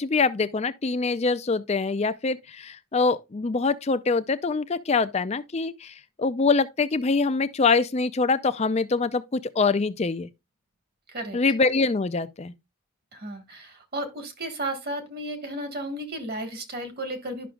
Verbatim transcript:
भी आप देखो ना, टीनेजर्स होते हैं या फिर अ, बहुत छोटे होते हैं, तो उनका क्या होता है ना कि वो लगता है कि भाई हमें चॉइस नहीं छोड़ा तो हमें तो मतलब कुछ और ही चाहिए। करेक्ट। रिबेलियन हो जाते हैं। हाँ, और उसके साथ-साथ मैं ये कहना चाहूँगी कि लाइफ़स्टाइल को लेकर भी